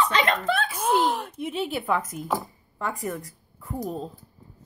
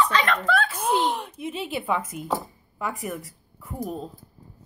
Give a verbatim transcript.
I got Foxy! You did get Foxy. Foxy looks cool.